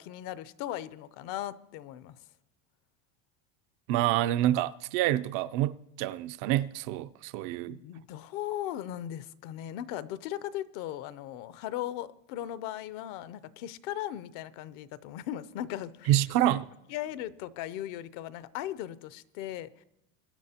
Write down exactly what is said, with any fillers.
気になる人はいるのかなって思います。まあ、でもなんか、付き合えるとか思っちゃうんですかね。そう、そういう。どうなんですかね。なんかどちらかというとあのハロープロの場合はなんかけしからんみたいな感じだと思います。なんか付けしからん。き合えるとかいうよりかはなんかアイドルとして